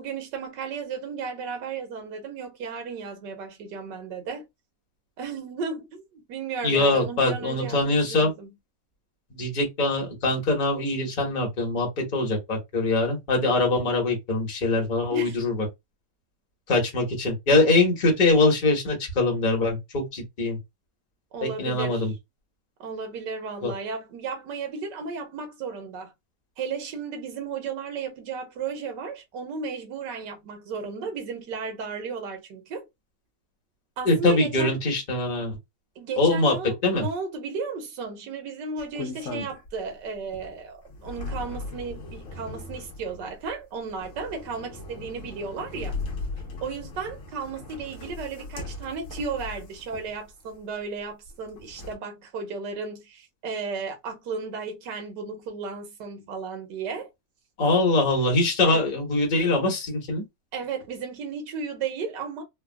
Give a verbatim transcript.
Bugün işte makale yazıyordum. Gel beraber yazalım dedim. Yok yarın yazmaya başlayacağım ben dedi. Bilmiyorum. Yani Yok onun bir bak an önce onu yazması tanıyorsam lazım. diyecek bana kanka ne yap iyi sen ne yapıyorsun? Muhabbet olacak bak gör yarın. Hadi araba maraba yıkalım bir şeyler falan o uydurur bak kaçmak için. Ya en kötü ev alışverişine çıkalım der bak çok ciddiyim. Pek inanamadım. Olabilir. Olabilir Bak, vallahi. Yap, yapmayabilir ama yapmak zorunda. Hele şimdi bizim hocalarla yapacağı proje var. Onu mecburen yapmak zorunda. Bizimkiler darlıyorlar çünkü. e, Aslında tabii geçen görüntü işte. Ha. O geçen ne, muhabbet değil ne mi? oldu biliyor musun? Şimdi bizim hoca işte şey Paysandı. yaptı. E, onun kalmasını kalmasını istiyor zaten onlar da ve kalmak istediğini biliyorlar ya. O yüzden kalmasıyla ilgili böyle birkaç tane tüyo verdi. Şöyle yapsın, böyle yapsın. İşte bak hocaların e, aklındayken bunu kullansın falan diye. Allah Allah hiç daha huyu değil ama sizinkinin. Evet, bizimkinin hiç huyu değil ama